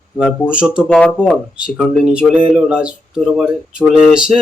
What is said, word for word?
এবার পুরুষত্ব পাওয়ার পর শিখণ্ডী চলে এলো রাজ দরবারে। চলে এসে